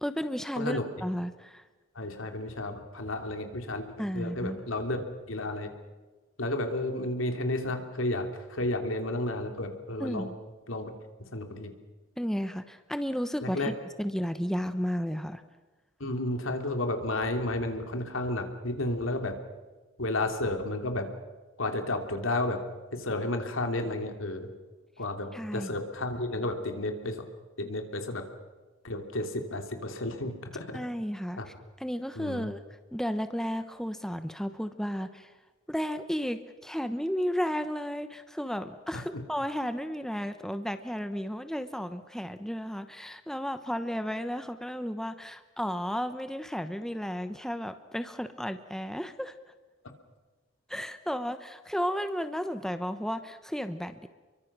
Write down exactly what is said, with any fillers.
โอ๊ยเป็นวิชาเลือกก็สนุกดีเหรอคะใช่ใช่เป็นวิชาแบบพละอะไรเงี้ยวิชาอเลือกที่แบบาเราเลือกกีฬาอะไรแล้วก็แบบเออมันมีเทนนิสนะเคยอยากเคยอยากเรียนมาตั้งนานแล้วก็แบบเอออืมลองลองไปสนุกดีเป็นไงคะอันนี้รู้สึกว่าเทแรก นนิสเป็นกีฬาที่ยากมากเลยค่ะอืมอืมใช่รู้สึกว่าแบบไม้ไม้มันค่อนข้างหนักนิดนึงแล้วก็แบบเวลาเสิร์ฟมันก็แบบกว่าจะจับจุดได้ว่าแบบไปเสิร์ฟให้มันข้ามเน็ตอะไรเงี้ยเออกว่าแบบใช่จะเสิร์ฟข้ามนิดนึงก็แบบติดเน็ตไปสองติดเน็ตไปซะแบบเกือบเจ็ดสิบแปดสิบเปอร์เซ็นต์เลย ใช่ค่ะ อ่ะอันนี้ก็คืออืมเดือนแรกๆครูสอนชอบพูดว่าแรงอีกแขนไม่มีแรงเลยคือแบบฟอร์แฮนด์ไม่มีแรงแต่ว่าแบ็คแฮนด์มันมีเพราะมันใช้สองแขนใช่ไหมคะแล้วแบบพอเรียนไปแล้วเขาก็เริ่มรู้ว่าอ๋อไม่ได้แขนไม่มีแรงแค่แบบเป็นคนอ่อนแอ แต่ว่าคือว่ามันมันน่าสนใจมากเพราะว่าคืออย่างแบดเนี่ย